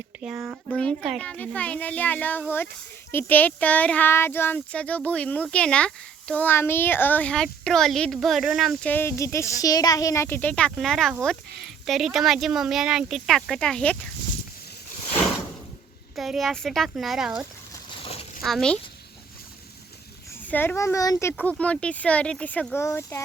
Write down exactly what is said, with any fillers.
आम्ही फायनली आलो आहोत इथे। तर हा जो आमचा जो भुईमुग आहे ना तो आम्ही ह्या ट्रॉलीत भरून आमचे जिथे शेड आहे ना तिथे टाकणार आहोत। तर इथं माझी मम्मी आणि आंटी टाकत आहेत। तर असं टाकणार आहोत आम्ही सर्व मिळून। ती खूप मोठी सर आहे, ती सगळं त्या